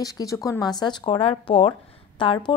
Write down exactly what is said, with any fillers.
বেশ কিছুক্ষণ মাসাজ করার পর তারপর